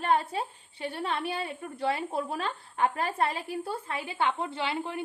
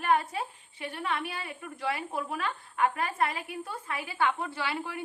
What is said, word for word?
আছে, সেজন্য আমি আর একটু জয়েন করব না। আপনারা চাইলে কিন্তু সাইডে কাপড় জয়েন করে